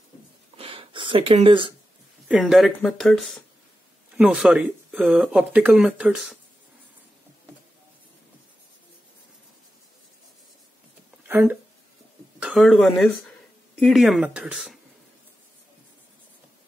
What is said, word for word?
Second is indirect methods. No, sorry, uh, optical methods. And third one is E D M methods.